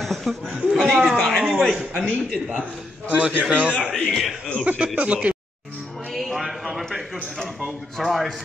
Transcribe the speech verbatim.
I needed that anyway. I needed that. Just give me that. Oh shit. It's I'm a bit gutted that I folded. It's alright.